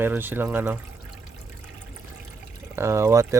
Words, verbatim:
Meron silang ano, uh, water